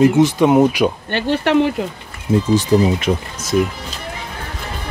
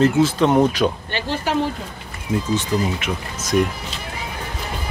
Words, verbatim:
Me gusta mucho. ¿Le gusta mucho? Me gusta mucho, sí.